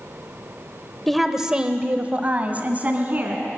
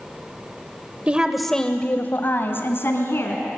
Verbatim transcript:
He had the same beautiful eyes and sunny hair.